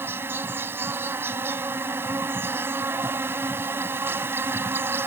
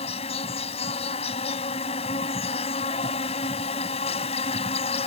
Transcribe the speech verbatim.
(no speech)